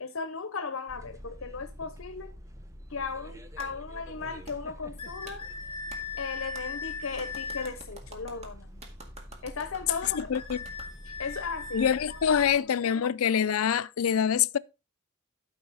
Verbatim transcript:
Eso nunca lo van a ver, porque no es posible que a un, a un animal que uno consuma eh, le den dique, dique desecho. No, no, no. Estás en todo. Sí, porque eso es así. Yo he visto gente, mi amor, que le da, le da despe